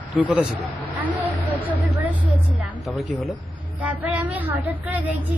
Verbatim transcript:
তুমি কোথায় ছিলে? আমি চোখের পরে শুয়েছিলাম। তারপরে কি হলো? তারপরে আমি হঠাৎ করে দেখছি